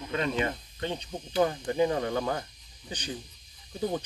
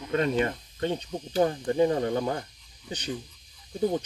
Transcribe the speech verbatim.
cái này nhỉ cái những chụp của tôi cái này nó là làm à cái gì cái tôi